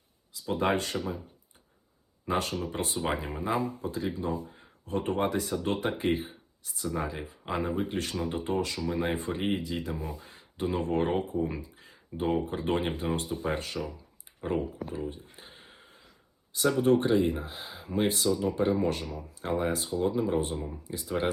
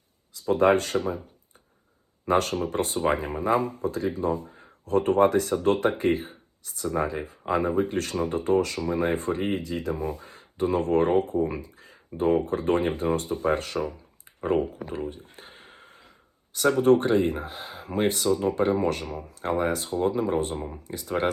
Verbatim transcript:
з подальшими нашими просуваннями. Нам потрібно готуватися до таких сценаріїв, а не виключно до того, що ми на ейфорії дійдемо до Нового року, до кордонів дев'яносто першого року, друзі. Все буде Україна. Ми все одно переможемо, але з холодним розумом і з тверезим